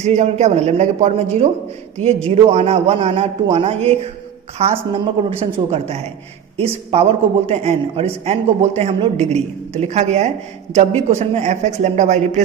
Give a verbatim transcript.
तीसरी एग्जाम्पल क्या बना, लेमडा के पावर में जीरो, तो ये जीरो आना, वन आना, टू आना, ये एक खास नंबर को नोटेशन शो करता है। इस पावर को बोलते हैं एन और इस एन को बोलते हैं हम लोग डिग्री। तो लिखा गया है जब भी क्वेश्चन में F x lambda Y replace